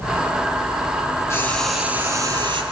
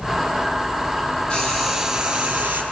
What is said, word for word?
(no speech)